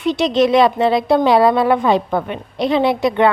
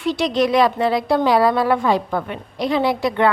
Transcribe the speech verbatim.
ফিটে গেলে আপনারা একটা মেলা মেলা ভাইব পাবেন। এখানে একটা গ্রাম